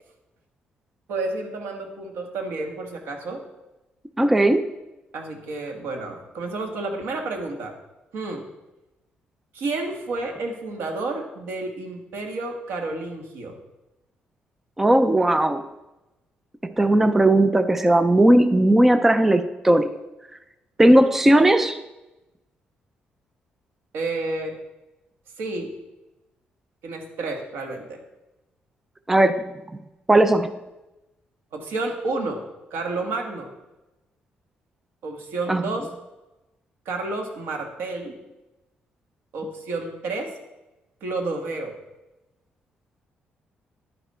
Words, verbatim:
Puedes ir tomando puntos también, por si acaso. Ok. Así que, bueno, comenzamos con la primera pregunta. Hmm. ¿Quién fue el fundador del Imperio Carolingio? Oh, wow. Esta es una pregunta que se va muy, muy atrás en la historia. ¿Tengo opciones? Eh, sí. Tienes tres, realmente. A ver, ¿cuáles son? Opción uno, Carlomagno. Opción ah. dos, Carlos Martel. Opción tres, Clodoveo.